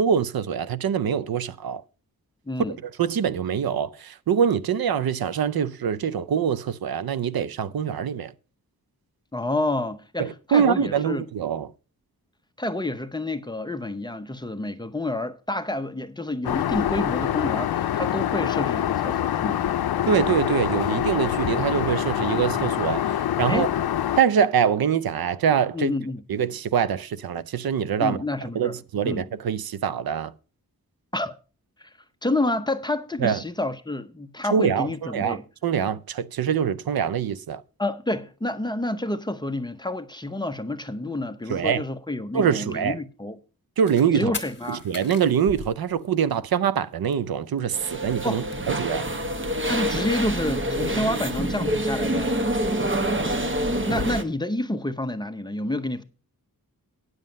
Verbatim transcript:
公共厕所呀，它真的没有多少，或者嗯，是说基本就没有。如果你真的要是想上就是这种公共厕所呀，那你得上公园儿里面，哦，呀，对，公泰国园儿里面都是也是。有。泰国也是跟那个日本一样，就是每个公园儿大概也就是有一定规模的公园儿，它都会设置一个厕所，是吗？对对对，有一定的距离，它就会设置一个厕所。然后，哎，但是哎，我跟你讲哎，这样这就有嗯嗯一个奇怪的事情了。其实你知道吗？嗯嗯，那什么事儿？我的厕所里面嗯，是可以洗澡的。真的吗？他他这个对，洗澡是他冲凉，会给你冲凉，准备，冲凉，冲其实就是冲凉的意思。啊，对，那那那这个厕所里面它会提供到什么程度呢？比如说就水是会有那就是种淋水，浴头，就是淋浴只头，有水吗？水那个淋浴头它是固定到天花板的那一种，就是死的，你不能哦，调节。它是直接就是从天花板上降水下来的。那那你的衣服会放在哪里呢？有没有给你